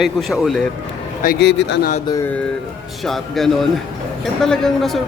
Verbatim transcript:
ko siya ulit. I gave it another shot, ganon. At talagang nasurprise